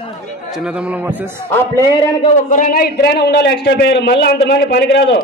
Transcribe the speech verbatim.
చిన్నతమ్ములం versus ఆ player అనక ఒక్కరైనా ఇద్దరైనా ఉండాలి ఎక్స్ట్రా ప్లేయర్, మళ్ళీ అంతమంది పనికిరాదు.